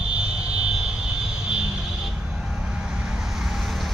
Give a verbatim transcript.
(no speech)